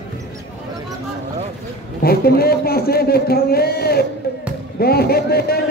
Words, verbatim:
ਅਗਲੇ ਪਾਸੇ ਦੇਖਾਂਗੇ ਬਹੁਤ